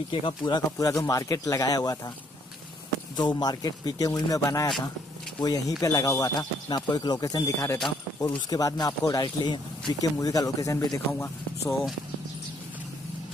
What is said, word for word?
पीके का पूरा का पूरा जो मार्केट लगाया हुआ था, जो मार्केट पीके मूल में बनाया था, वो यहीं पे लगा हुआ था। मैं आपको एक लोकेशन दिखा देता हूँ और उसके बाद मैं आपको डायरेक्टली पीके मूवी का लोकेशन भी दिखाऊंगा। सो